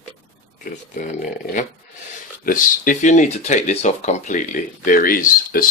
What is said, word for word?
just down there. Yeah, this, if you need to take this off completely, there is a